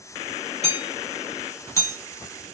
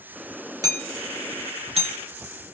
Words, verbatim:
(no speech)